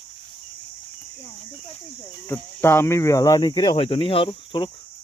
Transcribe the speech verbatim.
તામી વહેલા નીકળ્યા હોય તો નહીં સારું થોડુંક